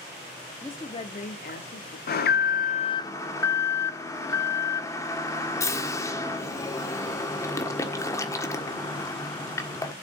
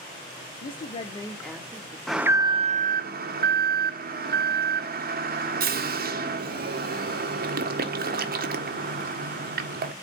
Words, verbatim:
This is red green acid.